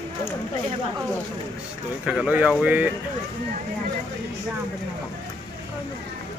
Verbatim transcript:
ꯈꯔ ꯈꯔ ꯂꯣꯏ ꯌꯥꯎꯋꯤ